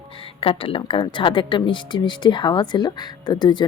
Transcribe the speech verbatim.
কাটালাম, কারণ ছাদে একটা মিষ্টি মিষ্টি হাওয়া ছিল, তো দুজন